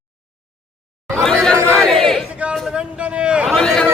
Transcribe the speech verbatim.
వెంటనే